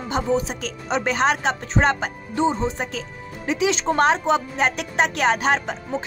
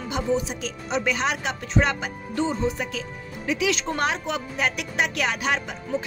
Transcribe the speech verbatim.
संभव हो सके और बिहार का पिछड़ापन दूर हो सके। नीतीश कुमार को अब नैतिकता के आधार पर